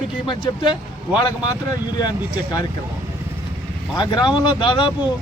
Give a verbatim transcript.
ఏమని చెప్తే వాళ్ళకి మాత్రం యూరియా అందించే కార్యక్రమం. మా గ్రామంలో దాదాపు